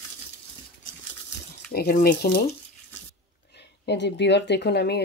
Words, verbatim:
এখানে মেখে নেই। এই যে বিয়ার দেখুন আমি